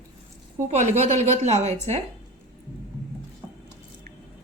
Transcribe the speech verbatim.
खूप अलगद अलगद लावायचं आहे.